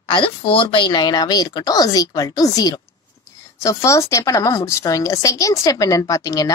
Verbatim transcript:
அது four by nine ஆவே இருக்கட்டும் is equal to zero. So first step நம்ம முடிச்சிட்டோம். இங்க second step என்னன்னு பாத்தீங்கன்னா